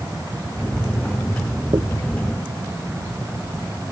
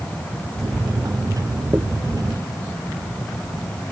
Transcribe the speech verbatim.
(no speech)